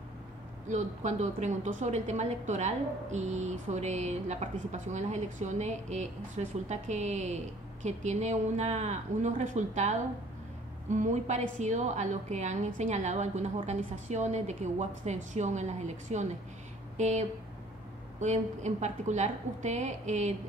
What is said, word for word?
lo, cuando preguntó sobre el tema electoral y sobre la participación en las elecciones, eh, resulta que, que tiene una, unos resultados muy parecidos a los que han señalado algunas organizaciones de que hubo abstención en las elecciones. Eh, en, en particular, usted eh,